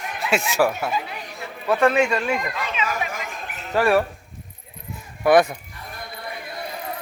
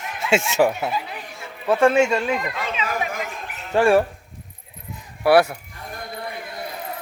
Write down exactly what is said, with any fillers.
পছন্দ নেই চল নেই চলো আসো